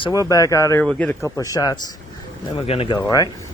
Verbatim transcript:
So we're back out here. We'll get a couple of shots, and then we're gonna go, all right?